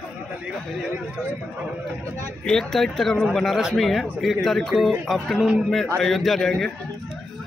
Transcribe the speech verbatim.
एक तारीख तक हम लोग बनारस में ही हैं। एक तारीख को आफ्टरनून में अयोध्या जाएंगे।